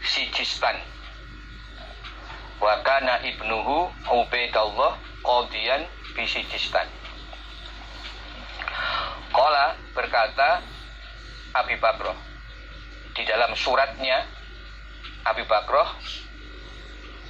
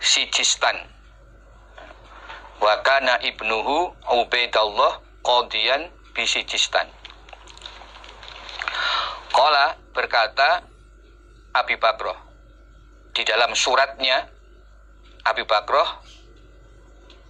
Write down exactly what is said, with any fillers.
Sijistan. Wa kana ibnuhu Ubaidallah qadiyan bi Sijistan. Qala berkata Abi Bakroh di dalam suratnya Abi Bakroh